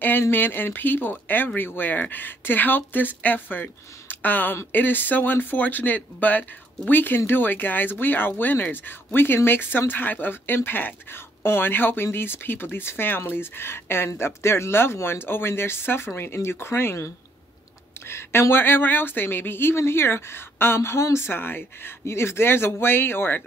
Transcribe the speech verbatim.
and men and people everywhere to help this effort. Um, it is so unfortunate, but we can do it, guys. We are winners. We can make some type of impact on helping these people, these families, and their loved ones over in their suffering in Ukraine and wherever else they may be, even here, um, home side. If there's a way or